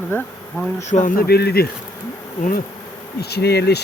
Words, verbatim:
Şu anda belli değil. Onu içine yerleştirmek